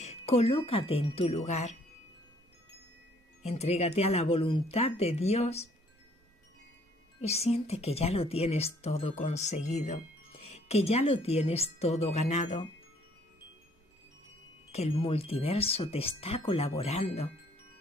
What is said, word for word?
Colócate en tu lugar. Entrégate a la voluntad de Dios y siente que ya lo tienes todo conseguido, que ya lo tienes todo ganado, que el multiverso te está colaborando